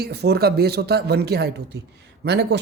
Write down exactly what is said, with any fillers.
Four का base होता है, वन की हाइट होती। मैंने